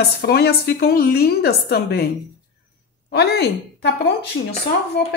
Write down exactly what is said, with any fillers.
As fronhas ficam lindas também. Olha aí, tá prontinho. Só vou